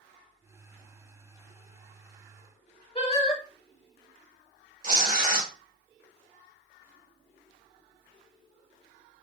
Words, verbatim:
(no speech)